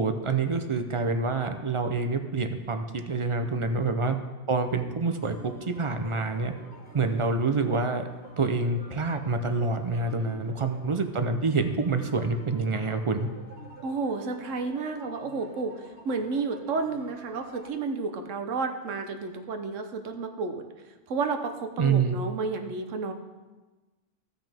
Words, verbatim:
โอ้โฮอันนี้ก็คือกลายเป็นว่าเราเองเนี่ยเปลี่ยนความคิดเลยใช่ไหมครับตรงนั้นว่าแบบว่าพอมันเป็นพุ่มสวยปุ๊บที่ผ่านมาเนี่ยเหมือนเรารู้สึกว่าตัวเองพลาดมาตลอดไหมครับตรงนั้นความรู้สึกตอนนั้นที่เห็นพุ่มมันสวยเนี่ยเป็นยังไงครับคุณโอ้โฮเซอร์ไพรส์มากแบบว่าโอ้โฮปลูกเหมือนมีอยู่ต้นหนึ่งนะคะก็คือที่มันอยู่กับเรารอดมาจนถึงทุกวันนี้ก็คือต้นมะกรูดเพราะว่าเราประคบประหงมอืมน้องมาอย่างดีเพราะน้อง